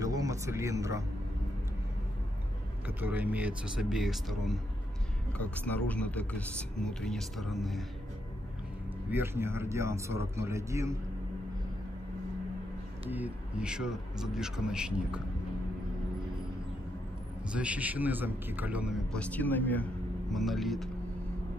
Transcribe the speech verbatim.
перелома цилиндра, который имеется с обеих сторон, как с наружной, так и с внутренней стороны. Верхний гардиан сорок ноль один и еще задвижка-ночник. Защищены замки калеными пластинами, монолит.